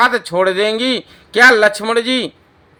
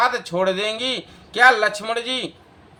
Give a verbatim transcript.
अत छोड़ देंगी क्या लक्ष्मण जी?